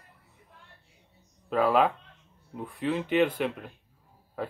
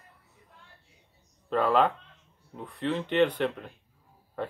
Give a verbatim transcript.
pra lá, no fio inteiro sempre.